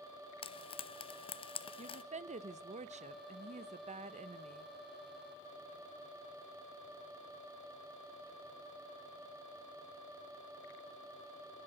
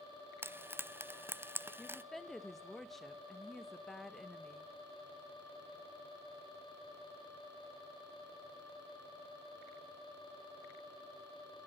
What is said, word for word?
You've offended his lordship, and he is a bad enemy.